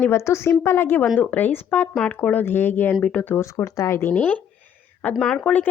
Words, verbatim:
ಇವತ್ತು ಸಿಂಪಲ್ಲಾಗಿ ಒಂದು ರೈಸ್ ಬಾತ್ ಮಾಡ್ಕೊಳ್ಳೋದು ಹೇಗೆ ಅಂದ್ಬಿಟ್ಟು ತೋರಿಸ್ಕೊಡ್ತಾ ಇದ್ದೀನಿ. ಅದು ಮಾಡ್ಕೊಳ್ಳಿಕ್ಕೆ